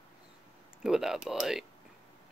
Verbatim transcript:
without the light.